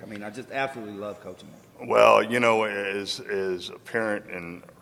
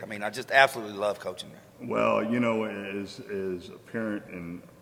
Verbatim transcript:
I mean, I just absolutely love coaching there. Well, you know, as, as a parent and